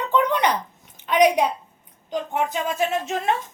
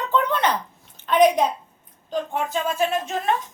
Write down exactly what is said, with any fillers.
করবো না। আর এই দেখ তোর খরচা বাঁচানোর জন্য